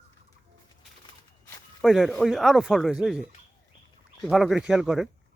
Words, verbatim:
ওই ধর ওই আরও ফল রয়েছে, ওই যে ভালো করে খেয়াল করেন।